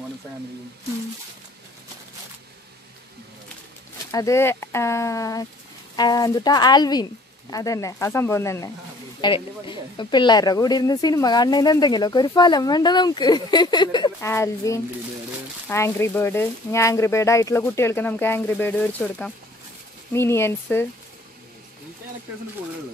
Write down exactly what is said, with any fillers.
അത് എന്തുട്ടാ ആൽവിൻ അതന്നെ ആ സംഭവം തന്നെ. പിള്ളേരുടെ കൂടി ഇരുന്ന് സിനിമ കാണുന്നതിന് എന്തെങ്കിലുമൊക്കെ ഒരു ഫലം വേണ്ട നമുക്ക്. Alvin, angry bird, angry bird ആയിട്ടുള്ള കുട്ടികൾക്ക് നമുക്ക് ആംഗ്രി ബേർഡ് മേടിച്ചു കൊടുക്കാം. മിനിയൻസ്